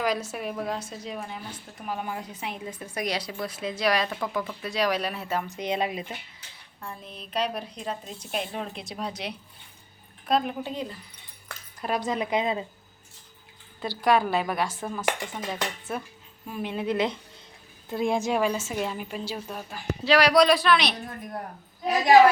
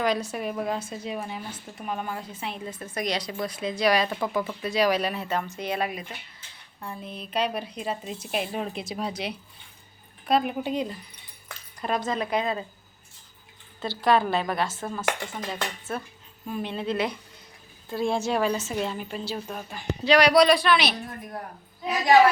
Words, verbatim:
जेवायला सगळे बघा असं जेवण आहे मस्त. तुम्हाला मागाशी सांगितलं तर सगळे असे बसले जेवाय. आता पप्पा फक्त जेवायला नाही तर आमचं यायला लागले तर. आणि काय बरं ही रात्रीची काय दोडक्याची भाजी आहे. कारलं कुठे गेलं, खराब झालं काय झालं तर कारलं आहे बघा असं मस्त संध्याकाळचं मम्मीने दिले. तर या जेवायला सगळे आम्ही पण जेवतो आता. जेवाय बोलव श्रावणी.